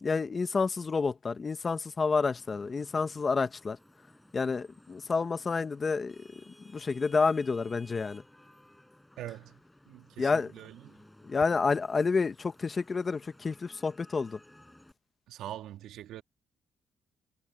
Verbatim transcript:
Yani insansız robotlar, insansız hava araçları, insansız araçlar. Yani savunma sanayinde de e, bu şekilde devam ediyorlar bence yani. Evet. Ya Kesinlikle öyle. yani Ali, Ali Bey çok teşekkür ederim. Çok keyifli bir sohbet oldu. Sağ olun. Teşekkür